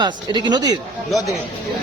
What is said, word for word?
এটা কি নদীর? নদী।